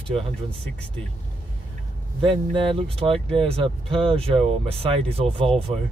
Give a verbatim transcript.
to one hundred sixty. Then there looks like there's a Peugeot or Mercedes or Volvo